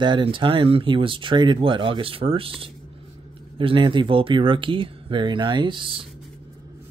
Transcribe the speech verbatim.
that in time. He was traded, what, August first? There's an Anthony Volpe rookie. Very nice.